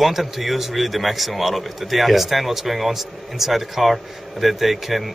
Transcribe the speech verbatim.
We want them to use really the maximum out of it, that they understand yeah. what's going on inside the car, that they can